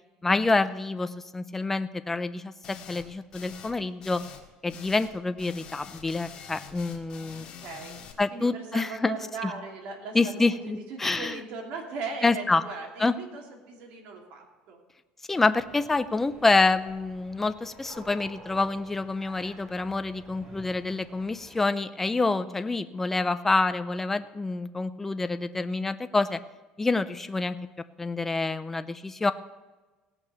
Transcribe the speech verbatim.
Ma io arrivo sostanzialmente tra le diciassette e le diciotto del pomeriggio che divento proprio irritabile, cioè, mhmm, è Quindi per tut sì, salvaguardare la la sì, salute sì. di tutti quelli intorno a te, hai detto: "Guarda, mi Esatto. invito sul pisolino lo faccio." Sì, ma perché sai comunque, mhmm, molto spesso poi mi ritrovavo in giro con mio marito per amore di concludere delle commissioni e io cioè lui voleva fare, voleva, mhmm, concludere determinate cose, io non riuscivo neanche più a prendere una decisione